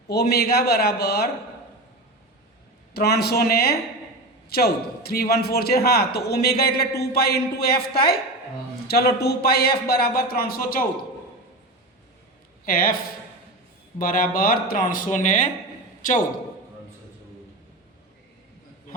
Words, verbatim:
omega બરાબર ત્રણસો ને ચૌદ થ્રી વન ફોર છે હા તો ઓમેગા એટલે ટુ પાઈ ઇન્ટુ એફ થાય ચલો ટુ પાઈ એફ બરાબર ત્રણસો ચૌદ એફ બરાબર ત્રણસો ને ચૌદ